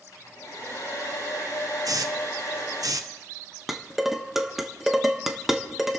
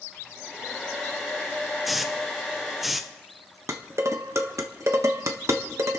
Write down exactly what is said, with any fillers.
(no speech)